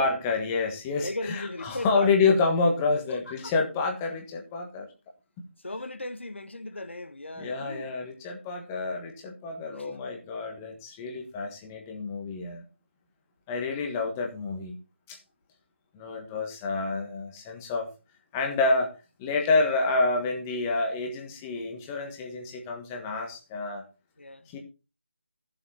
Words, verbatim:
Parker, yes, yes. Richard How did you Parker. come across that? Richard Parker, Richard Parker. So many times he mentioned the name. Yeah, Yeah, yeah. yeah, Richard Parker, Richard Parker. Oh my God, that's really fascinating movie. Yeah, I really love that movie. You know, it was a sense of, and uh, later uh, when the uh, agency, insurance agency comes and asks, uh, Yeah. he